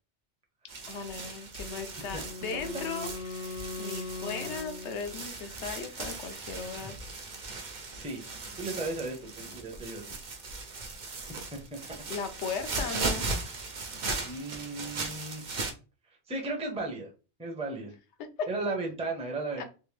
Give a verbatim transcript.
Ojalá que no está dentro ni fuera, pero es necesario para cualquier hogar. Sí, tú le sabes a esto, porque ya estoy yo así. La puerta, ¿no? Mm, sí, creo que es válida. Es válida. Era la ventana, era la ventana.